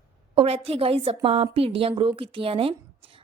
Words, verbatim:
ਔਰ ਇੱਥੇ ਗਾਈਜ਼ ਆਪਾਂ ਭਿੰਡੀਆਂ ਗਰੋ ਕੀਤੀਆਂ ਨੇ।